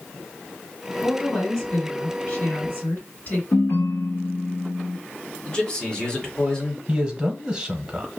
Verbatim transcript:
Overlays, she answered, taking. The gypsies use it to poison. He has done this sometimes.